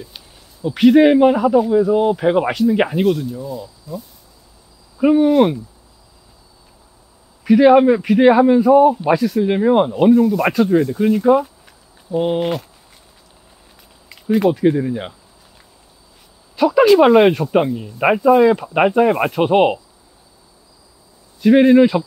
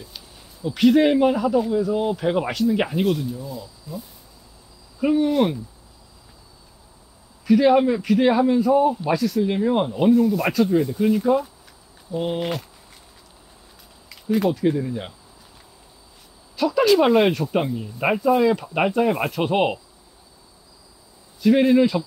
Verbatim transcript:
어, 비대만 하다고 해서 배가 맛있는 게 아니거든요. 어? 그러면 비대하면, 비대하면서 맛있으려면 어느 정도 맞춰줘야 돼. 그러니까 어 그러니까 어떻게 되느냐, 적당히 발라야지. 적당히 날짜에 날짜에 맞춰서 지베린을 적,